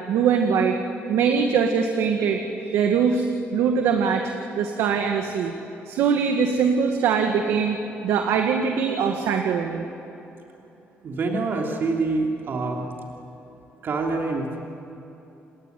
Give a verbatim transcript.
blue and white. Many churches painted their roofs blue to the match the sky and the sea. Slowly, this simple style became the identity of Santorini. Whenever I see the um, Calderine